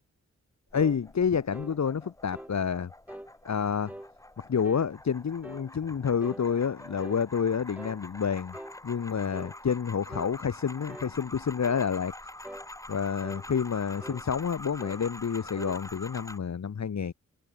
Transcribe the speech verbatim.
Ê, cái gia cảnh của tôi nó phức tạp là à, mặc dù á trên chứng chứng minh thư của tôi á là quê tôi ở Điện Nam Điện Bàn, nhưng mà trên hộ khẩu khai sinh á, khai sinh tôi sinh ra ở Đà Lạt. Và khi mà sinh sống á, bố mẹ đem tôi vô Sài Gòn từ cái năm mà năm hai nghìn.